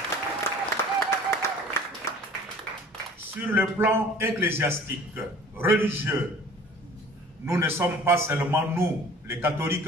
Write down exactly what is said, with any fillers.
Sur le plan ecclésiastique, religieux, nous ne sommes pas seulement nous, les catholiques,